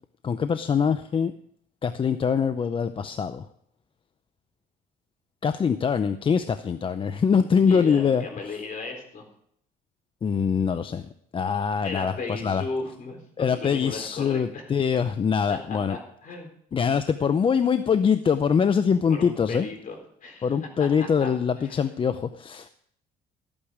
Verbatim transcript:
¿Con qué personaje Kathleen Turner vuelve al pasado? Kathleen Turner. ¿Quién es Kathleen Turner? No tengo ni idea. Ya me he leído esto. No lo sé. Ah, Era nada, pues nada. Sue. Era Peggy Sue, tío. Nada, bueno. Ganaste por muy, muy poquito, por menos de cien puntitos, ¿eh? Por un pelito de la picha en piojo.